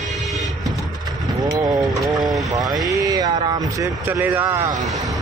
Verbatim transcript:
वो वो भाई आराम से चले जा।